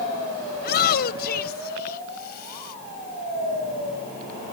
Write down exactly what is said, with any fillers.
(no speech)